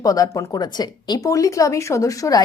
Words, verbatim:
পদার্পণ করেছে। এই পল্লী ক্লাবের সদস্যরা